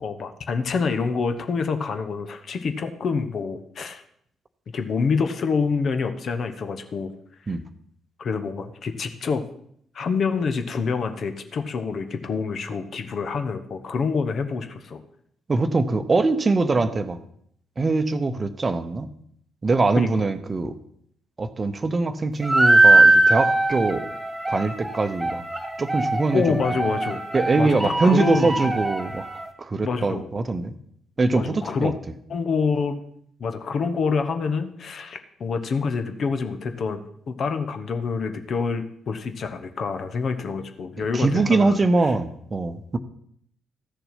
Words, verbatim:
어, 막 단체나 이런 거 통해서 가는 거는 솔직히 조금 뭐 이렇게 못 믿음스러운 면이 없지 않아 있어가지고 음. 그래서 뭔가 이렇게 직접 한 명 내지 두 명한테 직접적으로 이렇게 도움을 주고 기부를 하는 뭐 그런 거는 해보고 싶었어. 보통 그 어린 친구들한테 막 해주고 그랬지 않았나? 내가 아는 그니까 분은 그 어떤 초등학생 친구가 이제 대학교 다닐 때까지 막 조금씩 오 후원해주고 맞아 맞아 맞아 애기가 막 나 편지도 그런 써주고 막 맞아 그랬다고 하던데. 애좀 맞아 뿌듯할 것 그런 같아. 거 맞아 그런 거를 하면은 뭔가 지금까지 느껴보지 못했던 또 다른 감정들을 느껴볼 수 있지 않을까라는 생각이 들어가지고 여유가 기부긴 되잖아. 하지만 어